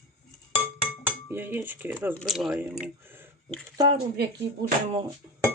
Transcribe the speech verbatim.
яєчки розбиваємо в тару, в якій будемо